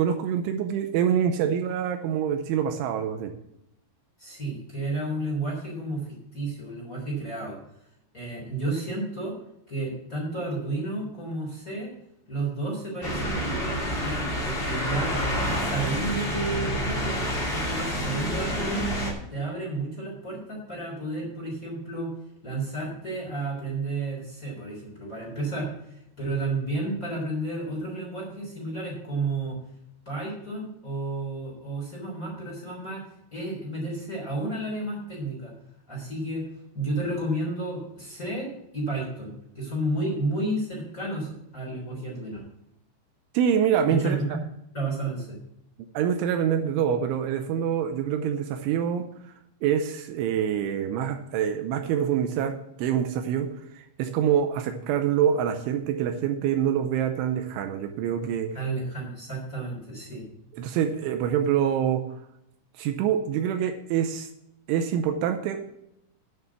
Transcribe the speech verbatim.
Conozco que un tipo que es una iniciativa como del siglo pasado, algo así. Sí, que era un lenguaje como ficticio, un lenguaje creado. Eh, yo siento que tanto Arduino como C, los dos se parecen porque ya te abre mucho las puertas para poder, por ejemplo, lanzarte a aprender C, por ejemplo, para empezar, pero también para aprender otros lenguajes similares como Python o, o C++, pero C++ es meterse aún al área más técnica. Así que yo te recomiendo C y Python, que son muy, muy cercanos al lenguaje Arduino. Sí, mira, me interesa. Está basado en C. A mí me gustaría aprender de todo, pero en el fondo yo creo que el desafío es eh, más, eh, más que profundizar, que es un desafío, es como acercarlo a la gente, que la gente no lo vea tan lejano. Yo creo que... Tan lejano, exactamente, sí. Entonces, eh, por ejemplo, si tú, yo creo que es, es importante